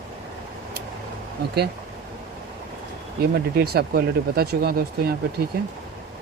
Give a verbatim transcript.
Okay, ये मैं detail से आपको ऑलरेडी बता चुका हूँ दोस्तों यहाँ पे, ठीक है।